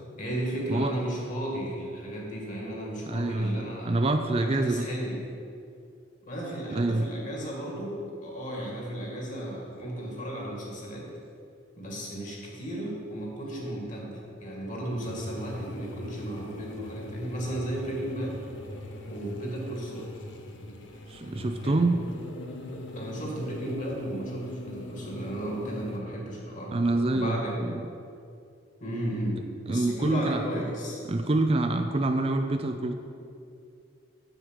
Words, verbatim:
هي دي الفكرة، ما انا مش فاضي الحاجات دي، فاهم؟ انا مش فاضي ايوه، ان انا انا بقعد في الاجازه بقى. تسحلني. ما انا في ال- انا في ايوه. الاجازة برضو اه يعني انا في الاجازة ممكن اتفرج على مسلسلات، بس مش كتيرة وما تكونش ممتدة، يعني برضو مسلسل واحد ما يكونش معمول منه حاجات تاني، مثلا زي بريكنج باد وبيتر كول سول. ش- شفتهم. انا شفت بريكنج باد وما شفتش بيتر كول سول، لان انا قلت لك ما بحبش الحوار ده انا زيك. بعد. امم بس بيقولوا الكل عليه كان كويس. الكل كان الكل عمال يقول بيتر كول